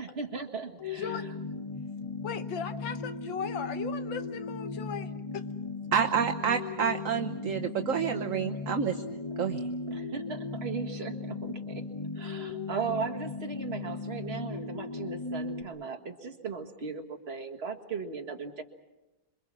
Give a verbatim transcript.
Joy, wait, did I pass up Joy, or are you in listening mode, Joy? I I I, I undid it, but go ahead, Lorene. I'm listening. Go ahead. Are you sure? Okay. Oh, I'm just sitting in my house right now and I'm watching the sun come up. It's just the most beautiful thing. God's giving me another day.